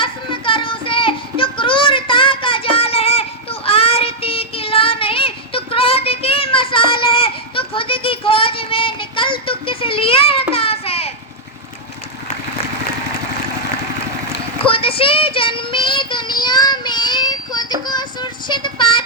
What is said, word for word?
खत्म कर उसे जो क्रूरता का जाल है। तू आरती की लो नहीं, तू क्रोध की मसाल है। तू खुद की खोज में निकल, तू किस लिए हताश है। खुद से जन्मी दुनिया में खुद को सुरक्षित पा